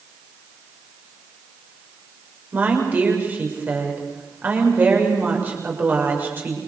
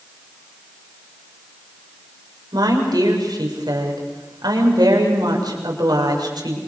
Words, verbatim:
"My dear," she said, "I am very much obliged to you.